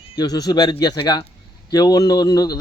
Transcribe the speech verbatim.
কেউ শ্বশুর বাড়িতে গেছে গা, কেউ অন্য অন্য